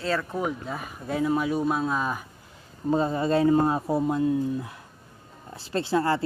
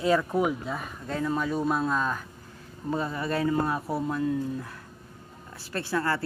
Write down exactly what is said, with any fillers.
air cooled, ah, kagaya ng mga lumang uh, kagaya ng mga common uh, specs ng ating